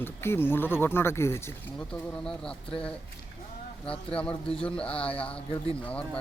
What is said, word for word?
কি মূলত ঘটনাটা কি হয়েছে? মূলত ঘটনা রাত্রে রাত্রে আমার দুইজন আগের দিন আমার